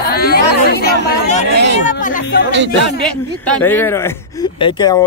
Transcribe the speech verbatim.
Hindi, pero es que